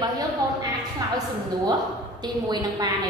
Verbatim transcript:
Bao nhiêu con ác nói sừng lúa tìm mùi nâng ba này